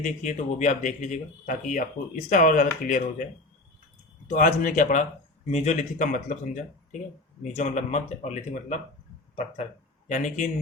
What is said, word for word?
देखिए तो वो भी आप देख लीजिएगा ताकि आपको इसका और ज़्यादा क्लियर हो जाए। तो आज हमने क्या पढ़ा, मेसोलिथिक का मतलब समझा, ठीक है। मेसो मतलब मध्य और लिथिक मतलब पत्थर, यानी कि